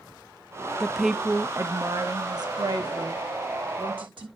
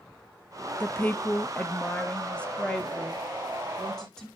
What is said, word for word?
The people, admiring his bravery, wanted to